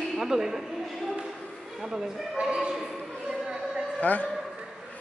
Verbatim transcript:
I believe it. I believe it. Huh?